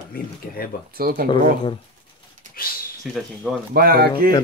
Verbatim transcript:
Lindo que reba. Solo con rojo. Sí, está chingona. Vaya, aquí.